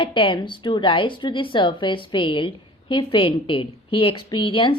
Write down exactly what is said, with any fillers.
attempts to rise to the surface failed. He fainted. He experienced